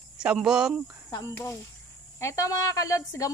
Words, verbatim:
Sambong. Sambong. Ito mga kalods,